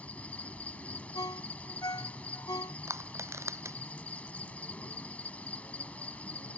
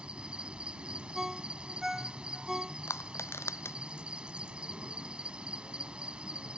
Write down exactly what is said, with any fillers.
(no speech)